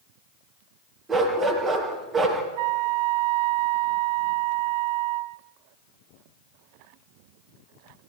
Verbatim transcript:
(no speech)